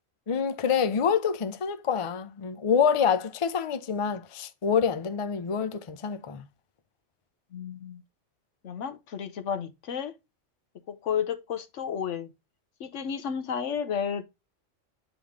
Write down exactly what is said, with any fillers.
음, 그래. 유월도 괜찮을 거야. 음, 오월이 아주 최상이지만 오월이 안 된다면 유월도 괜찮을 거야. 음, 그러면 브리즈번 이틀, 그리고 골드코스트 오 일, 시드니 삼, 사 일,